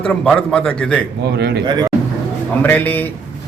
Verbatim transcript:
ભારત માતા કી જય. અમરેલી